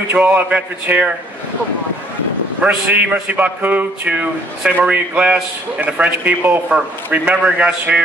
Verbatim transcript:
To all our veterans here, merci, merci beaucoup to Saint Marie Glace and the French people for remembering us here.